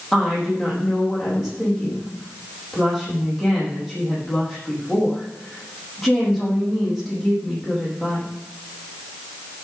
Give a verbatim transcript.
I do not know what I was thinking, blushing again that she had blushed before. James only means to give me good advice.